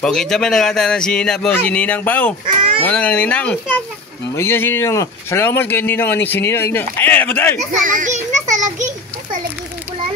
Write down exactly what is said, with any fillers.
Pogi sa may nagata na si Ninang po, si Ninang Pao. Mga nang Ninang. Igna si Ninang. Salamat kay Ninang aning si Ninang. Ay, ay, patay! Nasa lagi, nasa lagi. Nasa lagi.